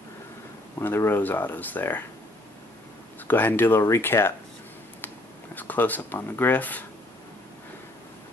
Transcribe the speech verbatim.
one of the Rose autos there. Let's go ahead and do a little recap. There's close up on the Griff.